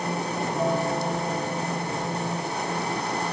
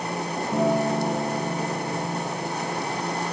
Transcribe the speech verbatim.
(no speech)